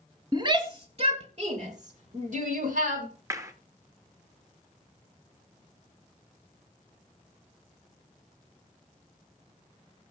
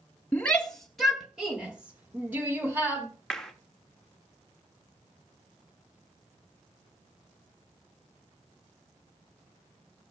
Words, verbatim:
Mister Penis, do you have...